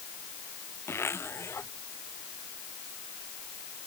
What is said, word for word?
(no speech)